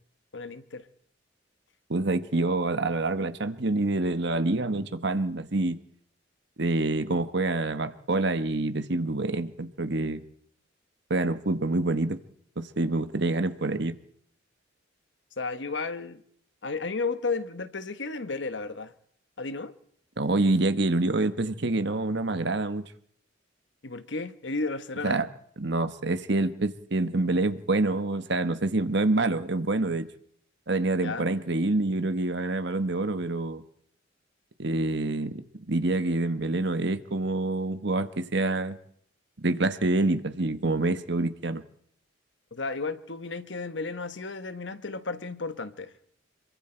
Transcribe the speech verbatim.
con el Inter. Pues sabes que yo a lo largo de la Champions y de la Liga me he hecho fan así de cómo juega Barcola y decir Dubé. Encuentro que juegan un fútbol muy bonito. Entonces me gustaría que ganen por ello. O sea, yo igual. A mí, a mí me gusta de- del P S G Dembélé, la verdad. ¿A ti no? No, yo diría que el único del P S G que no, no me agrada mucho. ¿Y por qué? El ídolo de O Barcelona. sea, no sé si el, P S G, el Dembélé es bueno, o sea, no sé si no es malo, es bueno de hecho. Ha tenido una temporada ¿Ya? increíble y yo creo que va a ganar el Balón de Oro, pero eh, diría que Dembélé no es como un jugador que sea de clase de élite, así como Messi o Cristiano. O sea, igual tú opináis que Dembélé no ha sido determinante en los partidos importantes.